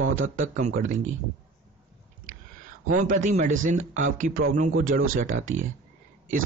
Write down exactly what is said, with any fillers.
बहुत हद तक कम कर देंगी। होम्योपैथिक मेडिसिन आपकी प्रॉब्लम को जड़ों से हटाती है। इस